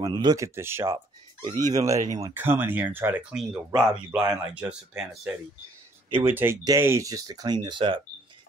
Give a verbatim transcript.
Look at this shop. If you even let anyone come in here and try to clean, they'll rob you blind like Joseph Panicetti. It would take days just to clean this up.